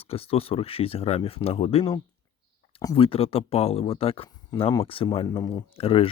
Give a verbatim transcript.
сто сорок шість грамів на годину витрата палива, так, на максимальному режимі.